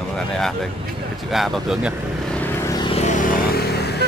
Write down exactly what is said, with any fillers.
À, đây, cái chữ A to tướng nhỉ.